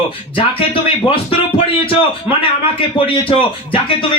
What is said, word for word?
যাকে তুমি বস্ত্র পরিয়েছো মানে আমাকে পরিয়েছো, যাকে তুমি